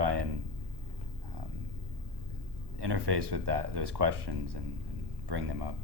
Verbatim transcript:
try and um, interface with that those questions and, and bring them up.